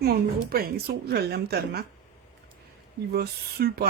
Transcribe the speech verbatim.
mon nouveau pinceau. Je l'aime tellement. Il va super